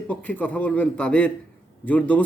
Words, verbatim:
পক্ষে কথা বলবেন তাদের জোর দেবো